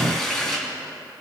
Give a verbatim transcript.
(no speech)